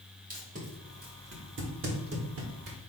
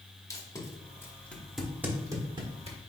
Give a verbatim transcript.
(no speech)